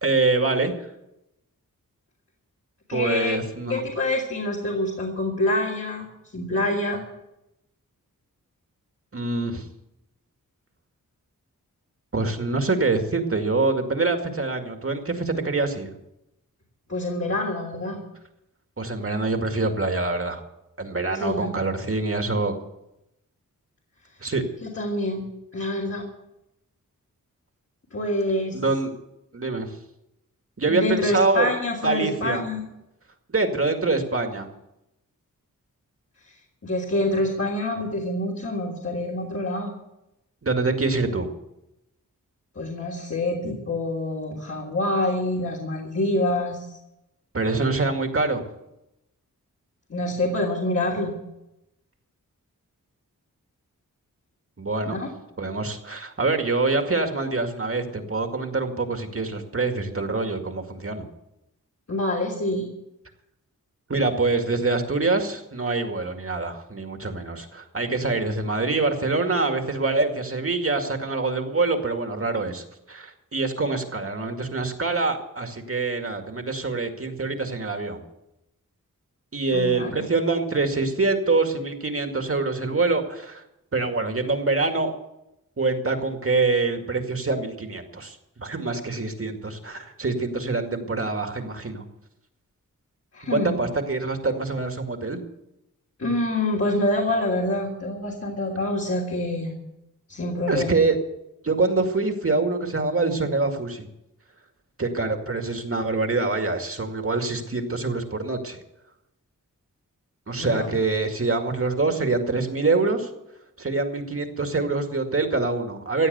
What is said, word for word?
Eh, vale, pues ¿Qué, qué no. tipo de destinos te gustan? ¿Con playa? ¿Sin playa? Mm, pues no sé qué decirte. Yo, depende de la fecha del año. ¿Tú en qué fecha te querías ir? Pues en verano, la verdad. Pues en verano yo prefiero playa, la verdad. En verano Sí, con yo, calorcín y eso. Sí. yo también, la verdad. Pues Don... Dime. Yo había dentro de pensado España, fuera de Galicia. España. Dentro, dentro de España. Yo es que dentro de España me apetece mucho, me gustaría irme a otro lado. ¿Dónde te quieres ir tú? Pues no sé, tipo Hawái, las Maldivas. Pero eso no será muy caro. No sé, podemos mirarlo, Bueno, ¿no? podemos... A ver, yo ya fui a las Maldivas una vez. Te puedo comentar un poco si quieres los precios y todo el rollo y cómo funciona. Vale, sí. Mira, pues desde Asturias no hay vuelo ni nada, ni mucho menos. Hay que salir desde Madrid, Barcelona, a veces Valencia, Sevilla, sacan algo de vuelo, pero bueno, raro es. Y es con escala, normalmente es una escala, así que nada, te metes sobre quince horitas en el avión. Y el Vale. precio anda entre seiscientos y mil quinientos euros el vuelo, pero bueno, yendo en verano, cuenta con que el precio sea mil quinientos más que seiscientos. seiscientos era en temporada baja, imagino. ¿Cuánta pasta quieres gastar más o menos en un hotel? Mm, pues me da igual, la verdad. Tengo bastante acá, o sea que sin Es problema. que yo cuando fui, fui a uno que se llamaba el Soneva Fusi. Qué caro, pero eso es una barbaridad, vaya, esos son igual seiscientos euros por noche. O sea Buah. que si llevamos los dos serían tres mil euros, serían mil quinientos euros de hotel cada uno. A ver.